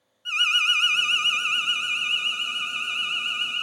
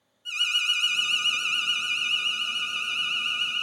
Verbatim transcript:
(no speech)